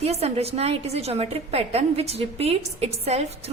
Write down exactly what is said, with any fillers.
This Sanrachna, it is a geometric pattern which repeats itself through